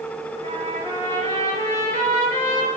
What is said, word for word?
(no speech)